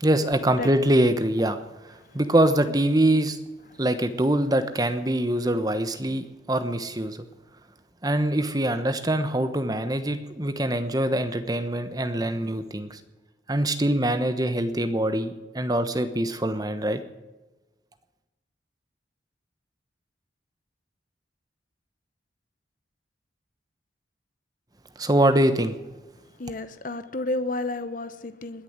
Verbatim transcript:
Yes, I completely agree. Yeah, because the T V is like a tool that can be used wisely or misused. And if we understand how to manage it, we can enjoy the entertainment and learn new things and still manage a healthy body and also a peaceful mind, right? So, what do you think? Yes, uh, today while I was sitting